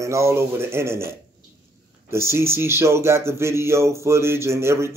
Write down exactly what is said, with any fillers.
and all over the internet. The C C Show got the video footage and everything.